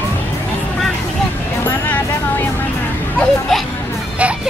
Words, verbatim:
Yang mana ada mau yang mana? Yang mana?